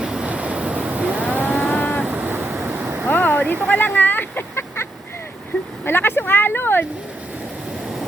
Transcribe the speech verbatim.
Yan. Oh, dito ka lang ha. Malakas yung alon.